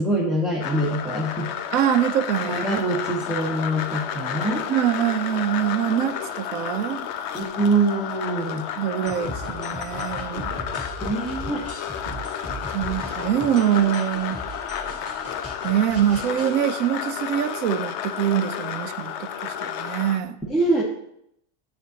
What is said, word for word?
すごい長い雨とか、ああ、雨とかね。長持ちするものとか、はいはいはいはい。まあ、ナッツとかうーん。ぐらいですね。ねでも、ねまあそういうね、日持ちするやつを持ってくるんでしょうね。もし持ってくとしたらね。え。ねえ。